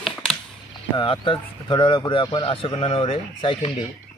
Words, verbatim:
आत्ताच थोड्या वेळापूर्वी आपण अशोक ननवरे सायखिंडी